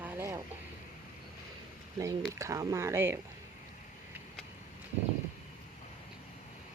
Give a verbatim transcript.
มาแล้วแมงมุมขาวมาแล้ว